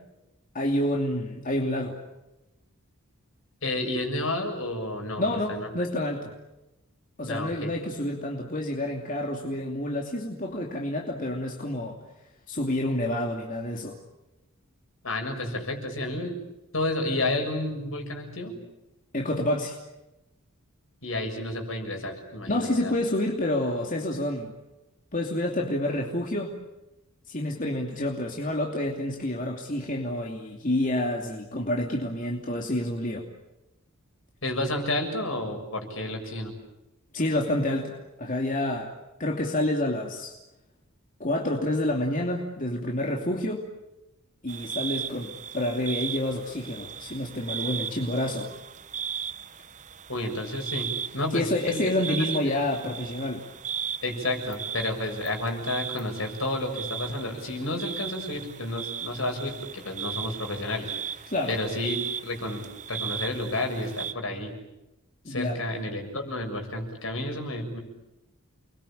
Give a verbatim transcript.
hay un, hay un lago. Eh, ¿y es nevado o no? No, Está en no, no es tan alto. O sea, no Ah, hay, no hay ok. que subir tanto. Puedes llegar en carro, subir en mula. Sí es un poco de caminata, pero no es como subir un nevado ni nada de eso. Ah, no, pues perfecto, sí, a mí todo eso. ¿Y hay algún volcán activo? El Cotopaxi. Y ahí sí no se puede ingresar, No, sí imagino, se puede ¿verdad? subir, pero o sea, esos son. Puedes subir hasta el primer refugio sin experimentación, pero si no al otro ya tienes que llevar oxígeno y guías y comprar equipamiento. Eso ya es un lío. ¿Es bastante alto o por qué el oxígeno? Sí, es bastante alto. Acá ya creo que sales a las cuatro o tres de la mañana desde el primer refugio y sales con, para arriba y ahí llevas oxígeno, si no esté mal, o en el Chimborazo. Uy, entonces sí. No, Sí, eso, pues ese es andinismo ya profesional. exacto, pero pues aguanta conocer todo lo que está pasando. Si no se alcanza a subir, pues no, no se va a subir porque pues no somos profesionales, Claro, pero sí recon- reconocer el lugar y estar por ahí cerca, en ya. el entorno del volcán, porque a mí eso me, me,